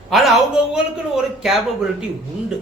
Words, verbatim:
ஆனால் அவங்கவுங்களுக்குன்னு ஒரு கேப்பபிலிட்டி உண்டு.